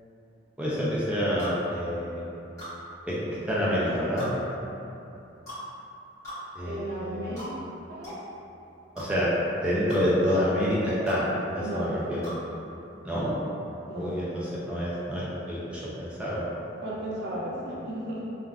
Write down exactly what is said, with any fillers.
Puede ser que sea, eh, que que está en América, ¿verdad? Eh, o sea, dentro de toda América está, a eso me refiero, ¿no? Uy, entonces no es no es el que yo pensaba. ¿Cuál pensabas?